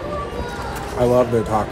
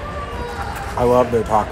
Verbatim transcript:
I love their tacos.